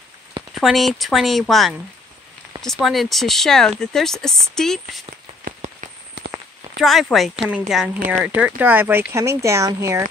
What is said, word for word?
twenty twenty-one. Just wanted to show that there's a steep driveway coming down here, a dirt driveway coming down here.